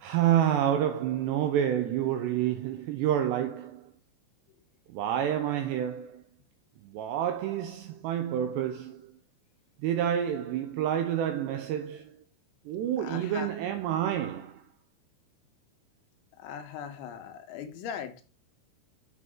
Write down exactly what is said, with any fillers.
Out of nowhere, you were re- you're like, why am I here? What is my purpose? Did I reply to that message? Who even Aha, am I? aha, aha, exact.